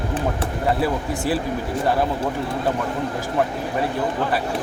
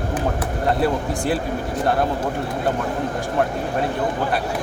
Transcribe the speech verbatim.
room ಮಾಡ್ಕೊತಿದ್ರೆ ಅಲ್ಲೇ ಹೋಗ್ತೀವಿ C L P meeting ಇದೆ ಆರಾಮಾಗಿ ಹೋಟೆಲ್ ಊಟ ಮಾಡ್ಕೊಂಡು ರೆಸ್ಟ್ ಮಾಡ್ತೀವಿ ಬೆಳಿಗ್ಗೆ ಹೋಗಿ ಓಟ್ ಹಾಕ್ತೀವಿ